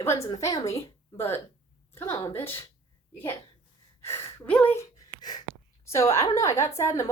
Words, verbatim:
it runs in the family, but come on, bitch. You can't. Really? So, I don't know. I got sad in the moment.